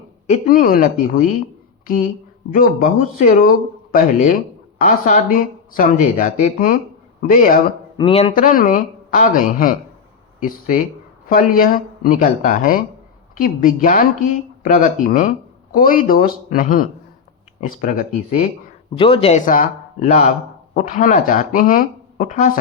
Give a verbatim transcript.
इतनी उन्नति हुई कि जो बहुत से रोग पहले असाध्य समझे जाते थे वे अब नियंत्रण में आ गए हैं। इससे फल यह निकलता है कि विज्ञान की प्रगति में कोई दोष नहीं। इस प्रगति से जो जैसा लाभ उठाना चाहते हैं उठा सकते हैं।